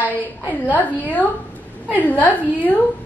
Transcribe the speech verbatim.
I, I love you. I love you.